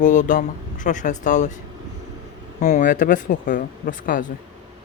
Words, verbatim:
було вдома. Що ще сталося? О, я тебе слухаю, розказуй.